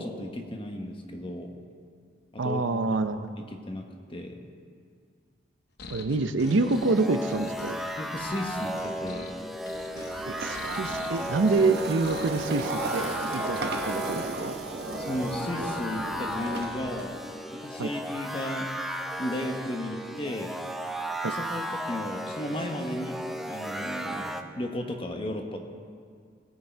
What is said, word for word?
ちょっと行けてないんですけど、あとあ行けてなくて、あれいいですね。留学はどこ行ってたんですか？僕スイス行ってて、スイスえなんで留学にスイスって行こうとしてたんですか？そのスイスに行った理由が、私が大学に行って、その時のその前までにあの旅行とかヨーロッパ